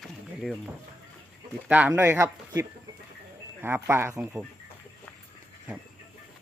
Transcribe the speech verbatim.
อย่าลืมติดตามด้วยครับคลิปหาปลาของผม